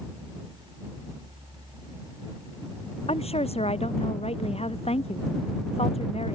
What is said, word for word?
"I'm sure, sir, I don't know rightly how to thank you," faltered Mary.